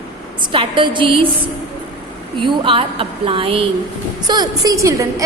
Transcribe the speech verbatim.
strategies you are applying. So see children,